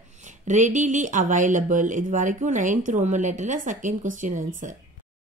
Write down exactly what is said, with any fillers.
readily available. இது வரைக்கும் ninth Roman letterல second question answer.